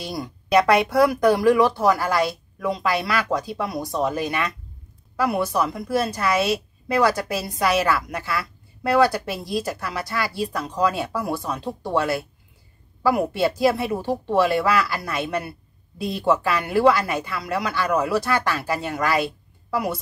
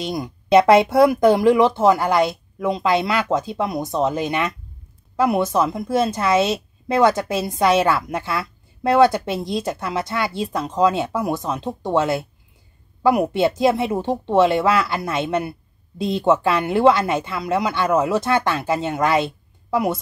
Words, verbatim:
จริงอย่าไปเพิ่มเติมหรือลดทอนอะไรลงไปมากกว่าที่ป้าหมูสอนเลยนะป้าหมูสอนเพื่อนๆใช้ไม่ว่าจะเป็นไซรัปนะคะไม่ว่าจะเป็นยีสต์จากธรรมชาติยีสต์สังเคราะห์เนี่ยป้าหมูสอนทุกตัวเลยป้าหมูเปรียบเทียบให้ดูทุกตัวเลยว่าอันไหนมันดีกว่ากันหรือว่าอันไหนทำแล้วมันอร่อยรสชาติต่างกันอย่างไรป้าหมู